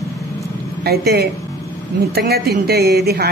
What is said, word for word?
అయితే మితంగా తింటే ఏది